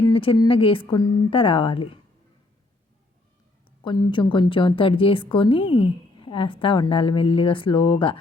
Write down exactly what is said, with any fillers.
చిన్న చిన్నగా వేసుకుంటూ రావాలి. కొంచెం కొంచెం తడి చేసుకొని వేస్తూ ఉండాలి మెల్లిగా స్లోగా.